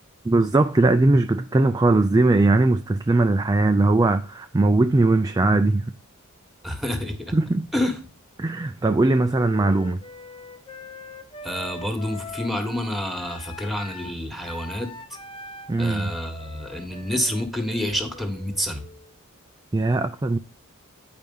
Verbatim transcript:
بالظبط، لا دي مش بتتكلم خالص، دي يعني مستسلمة للحياة، اللي هو موتني وامشي عادي. طب قول لي مثلا معلومة. آه برضو في معلومة أنا فاكرها عن الحيوانات. امم. آه إن النسر ممكن يعيش أكتر من مئة سنة. يا أكتر.